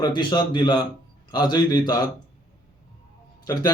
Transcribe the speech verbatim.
प्रतिसाद दिला, आजही देतात. तर त्या